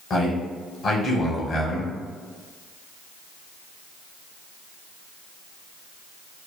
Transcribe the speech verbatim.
I, I do, Uncle Adam.